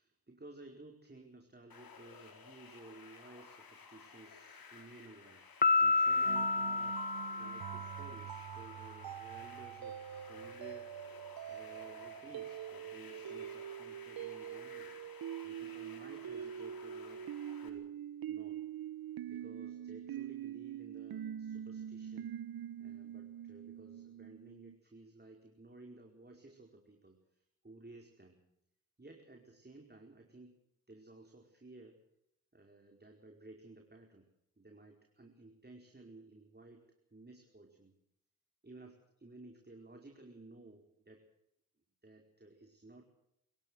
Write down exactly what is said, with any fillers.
because I do think nostalgia plays a huge role in why superstitions remain alive. Since so many are connected to stories told by elders or familiar uh, routines that bring a sense of comfort and belonging, and people might hesitate to act uh, now because they truly believe in the superstition, uh, but uh, because abandoning it feels like ignoring the voices of the people who raised them. Yet at the same time, I think there is also fear uh, that by breaking the pattern, they might unintentionally invite misfortune, even if even if they logically know that that uh, is not